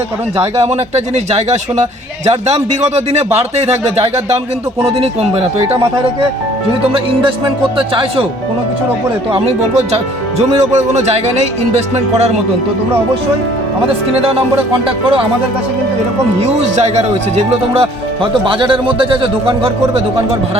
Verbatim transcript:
কারণ জায়গা এমন একটা জিনিস, জায়গা সোনা, যার দাম বিগত দিনে বাড়তেই থাকবে, জায়গার দাম কিন্তু কোনোদিনই কমবে না। তো এটা মাথায় রেখে যদি তোমরা ইনভেস্টমেন্ট করতে চাইছো কোনো কিছুর ওপরে, তো আমি বলবো জমির ওপরে কোনো জায়গা নেই ইনভেস্টমেন্ট করার মতন। তো তোমরা অবশ্যই আমাদের স্ক্রিনে দেওয়া নম্বরে কন্ট্যাক্ট করো। আমাদের কাছে কিন্তু এরকম হিউজ জায়গা রয়েছে যেগুলো তোমরা হয়তো বাজারের মধ্যে চাইছো দোকানঘর করবে, দোকানঘর ভাড়া